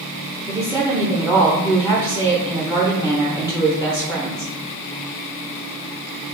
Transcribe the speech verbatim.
If he said anything at all, he would have to say it in a guarded manner and to his best friends.